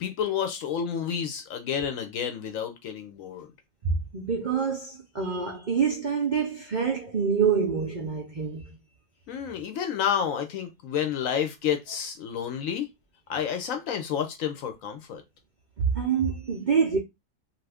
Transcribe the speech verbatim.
People watched old movies again and again without getting bored. Because uh, each time they felt new emotion, I think. Hmm, even now, I think when life gets lonely, I, I sometimes watch them for comfort. And they